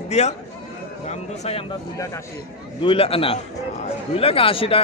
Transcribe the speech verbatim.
দিয়া দাম তো চাই আমরা দুই লাখ আশি দুই লাখ না দুই লাখ আশি টাকা